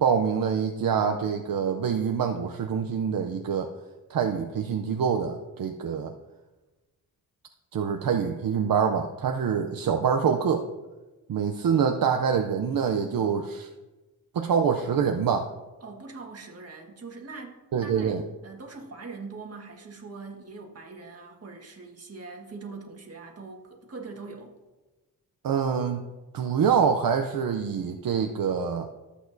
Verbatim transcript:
报名了一家这个位于曼谷市中心的一个泰语培训机构的这个就是泰语培训班吧，它是小班授课，每次呢大概的人呢也就不超过十个人吧。哦，不超过十个人，就是那对大概对对。呃都是华人多吗？还是说也有白人啊，或者是一些非洲的同学啊，都各各地儿都有？嗯，主要还是以这个。